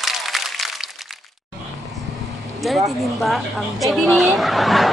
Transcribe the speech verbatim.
Jadi tinimba ang jowa.